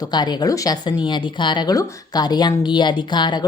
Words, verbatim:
ಕಾರ್ಯಗಳು ಶಾಸನೀಯ ಅಧಿಕಾರಗಳು, ಕಾರ್ಯಾಂಗೀಯ ಅಧಿಕಾರಗಳು